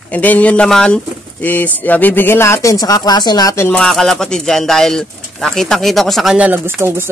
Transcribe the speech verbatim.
And then yun naman is uh, bibigyan natin sa kaklase natin mga kalapatid dyan dahil nakita-kita ko sa kanya na gustong gusto